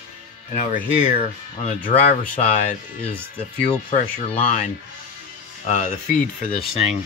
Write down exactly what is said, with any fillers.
And over here on the driver's side is the fuel pressure line, uh, the feed for this thing.